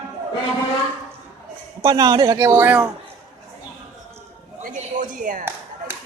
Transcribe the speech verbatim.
Apa na, dia laki bawa yo. Jadi ko ji ya.